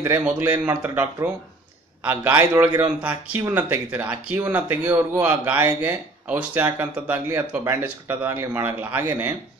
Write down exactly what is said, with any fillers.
ಅಂದರೆ ಮೊದಲು ಏನು ಮಾಡ್ತಾರೆ ಡಾಕ್ಟ್ರು, ಆ ಗಾಯದೊಳಗಿರುವಂತಹ ಕೀವನ್ನು ತೆಗಿತಾರೆ. ಆ ಕೀವನ್ನು ತೆಗೆಯೋವರೆಗೂ ಆ ಗಾಯಗೆ ಔಷಧಿ ಹಾಕೋಂಥದ್ದಾಗಲಿ ಅಥವಾ ಬ್ಯಾಂಡೇಜ್ ಕಟ್ಟೋದಾಗಲಿ ಮಾಡೋಲ್ಲ. ಹಾಗೆಯೇ